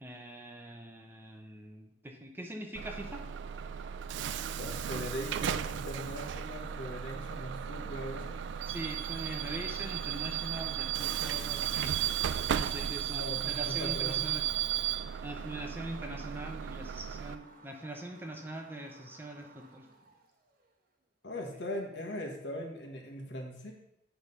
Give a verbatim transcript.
Eh, ¿Qué significa FIFA? Sí, Federation International Federación Internacional, la Federación Internacional de Asociación, la Federación Internacional de Asociaciones de Fútbol. Ah, está en, ah, está en, en, en francés.